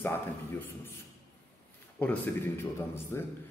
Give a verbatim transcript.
zaten biliyorsunuz. Orası birinci odamızdı.